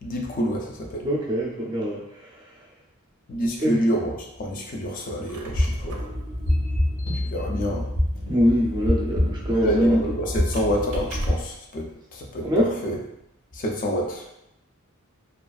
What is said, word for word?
Deep Cool, ouais, ça s'appelle. Ok, faut regarder. Disque dur, bon, je prends un disque dur, ça, allez, je sais pas. Tu verras bien. Oui, voilà, de la bouche quand même. sept cents watts, alors je pense, ça peut être, ça peut être parfait. sept cents watts.